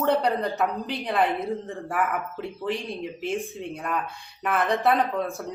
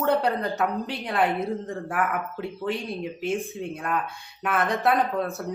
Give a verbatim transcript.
கூட பிறந்த தம்பிங்களா இருந்திருந்தா அப்படி போய் நீங்கள் பேசுவீங்களா? நான் அதைத்தான் இப்போ சொன்னேன்.